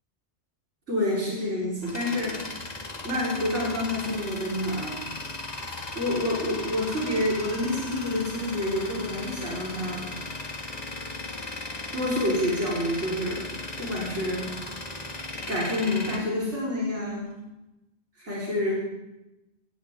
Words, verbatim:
对，是这个意思。但是，那就照刚才说的我的女儿，我我我我特别我的内心特别的纠结，有时候我还是想让她多受一些教育，就是不管是感受你们大学的氛围呀，还是